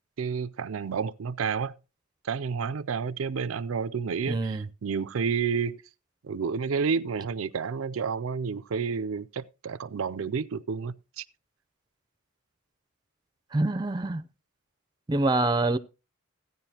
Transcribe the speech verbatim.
cái khả năng bảo mật nó cao á, cá nhân hóa nó cao á, chứ bên Android tôi nghĩ á, Ừ. nhiều khi gửi mấy cái clip mà hơi nhạy cảm á cho ông á, nhiều khi chắc cả cộng đồng đều biết được luôn á. Nhưng mà